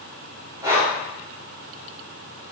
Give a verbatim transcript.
(no speech)